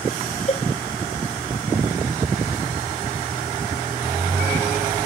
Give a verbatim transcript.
(no speech)